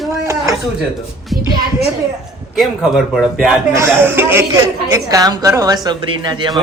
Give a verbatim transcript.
આ શું છે તો કેમ ખબર પડે પ્યાજ ને એક કામ કરો હવે સબરીના જેમ